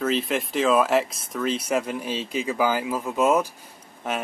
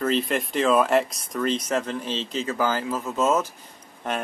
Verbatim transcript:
three fifty or X three seventy gigabyte motherboard.